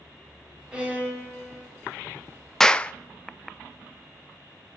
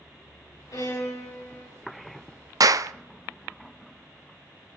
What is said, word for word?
(no speech)